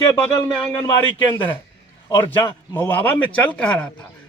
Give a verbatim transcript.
के बगल में आंगनबाड़ी केंद्र है और जहाँ महुआवा में चल कहाँ रहा था।